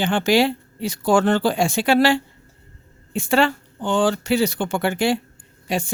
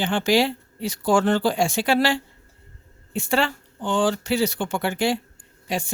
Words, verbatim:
यहाँ पे इस कॉर्नर को ऐसे करना है इस तरह, और फिर इसको पकड़ के ऐसे